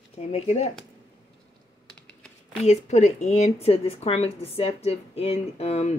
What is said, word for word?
Can't make it up. He has put an end to this karmic deceptive in um